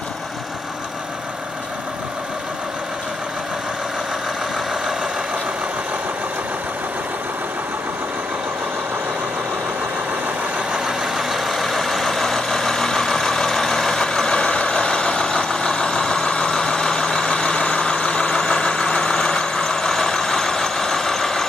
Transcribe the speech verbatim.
(no speech)